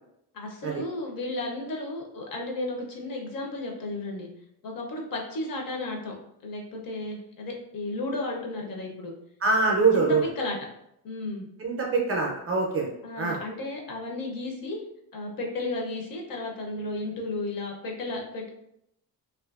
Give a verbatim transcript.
అసలు అది. వీళ్ళందరూ అంటే నేనొక చిన్న ఎగ్జాంపుల్ చెప్తా చూడండి. ఒకప్పుడు పచ్చీసాట అని ఆడతాం. లేకపోతే అదే ఈ లూడో అంటున్నారు కదా! ఇప్పుడు. ఆ! Ludo, ludo. చింతపిక్కలాట. హ్మ్. చింత పిక్కలాట. ఓకే. ఓకే. ఆ! ఆ! అంటే అవన్నీ గీసి ఆహ్, పెట్టెలుగా గీసి తర్వాత అందులో ఇంటులు ఇలా పెట్టెల పెట్